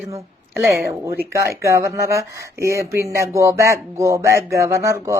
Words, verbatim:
അല്ലേ? ഒരു ഗവർണർ പിന്നെ go back go back governor go